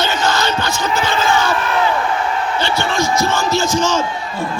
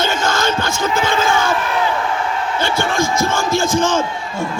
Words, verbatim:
Pass করতে পারবে না। এর জন্য জীবন দিয়েছিল।